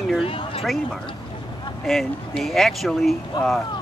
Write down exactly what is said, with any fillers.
Your trademark, and they actually uh,